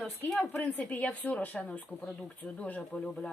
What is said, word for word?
Я, в принципі, я всю рошеновську продукцію дуже полюбляю.